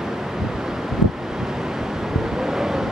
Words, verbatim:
(no speech)